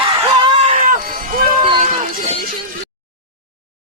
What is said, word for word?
Congratulations.